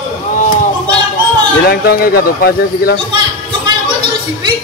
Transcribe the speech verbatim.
Bilang tong ka to, pasya sige lang.